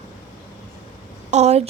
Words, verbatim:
और